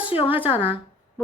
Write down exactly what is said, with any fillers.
수용 하잖아.